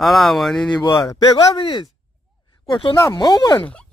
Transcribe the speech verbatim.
Olha lá, mano, indo embora. Pegou, Vinícius? Cortou na mão, mano.